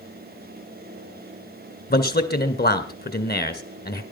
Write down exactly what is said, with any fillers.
Von Schlichten and Blount put in theirs, and